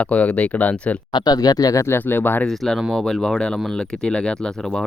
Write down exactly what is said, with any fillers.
दाखव एकदा इकडं अंचल. हातात घेतल्या घेतल्यास लय भारी दिसला ना मोबाईल. भावड्याला म्हणलं कितीला घेतला सर भावड्या